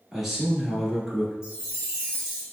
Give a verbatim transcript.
I soon, however, grew